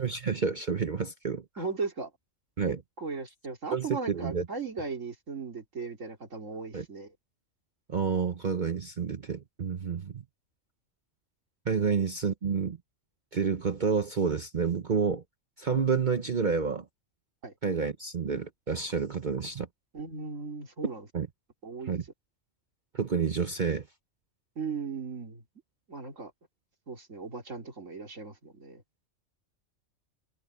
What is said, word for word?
しゃしゃ、喋りますけど。あ、本当ですか？はい。結構いらっしゃいます。あとはなんか、ね、海外に住んでてみたいな方も多いですね。はい、ああ、海外に住んでて。うんうんうん、海外に住んでる方はそうですね。僕もさんぶんのいちぐらいは海外に住んでる、らっしゃる方でした。うん、そうなんですね。はい、多いですよ、はい。特に女性。うん。まあなんか、そうですね。おばちゃんとかもいらっしゃいますもんね。